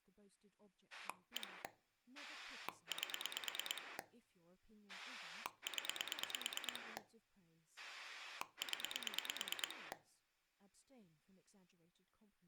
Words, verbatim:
the boasted object may be, never criticise it. If your opinion isn't, say three words of praise. If your opinion is, abstain from exaggerated compliments.